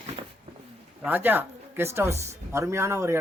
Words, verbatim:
ராஜா guest house அருமையான ஒரு